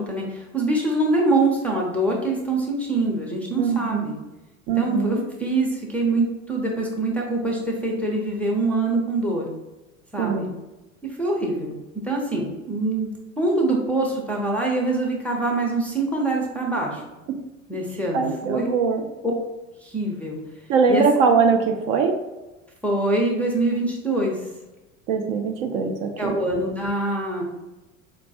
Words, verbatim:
também. Os bichos não demonstram a dor que eles estão sentindo, a gente não uhum. sabe. Então uhum. eu fiz, fiquei muito, depois com muita culpa de ter feito ele viver um ano com dor, sabe? Uhum. E foi horrível. Então assim, o fundo do poço tava lá e eu resolvi cavar mais uns cinco andares para baixo nesse ano. Ai, foi horrível. Você lembra essa... qual ano que foi? Foi dois mil e vinte e dois. dois mil e vinte e dois, ok. É o ano da...